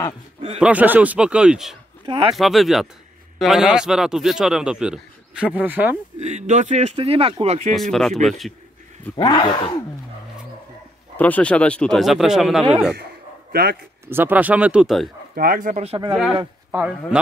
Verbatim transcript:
Proszę się uspokoić. Tak? Trwa wywiad. Panie Nosferatu, wieczorem dopiero. Przepraszam? Nocy jeszcze nie ma, Kulak się Nosferatu musi ci... Proszę siadać tutaj, zapraszamy na wywiad. Tak? Zapraszamy tutaj. Tak, zapraszamy na wywiad.